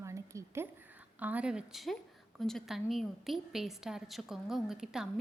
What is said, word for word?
வணக்கிட்டு ஆற வச்சு கொஞ்சம் தண்ணி ஊற்றி பேஸ்ட்டாக அரைச்சிக்கோங்க. உங்கள்கிட்ட அம்மி